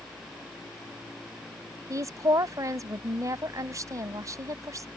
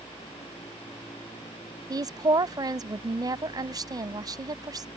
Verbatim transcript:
These poor friends would never understand why she had forsaken